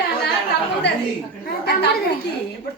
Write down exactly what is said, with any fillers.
ఇప్పుడు